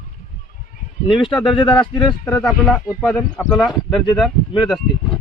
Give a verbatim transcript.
निविष्ठा दर्जेदार असतीलच तरच आपल्याला उत्पादन आपल्याला दर्जेदार मिळत असते.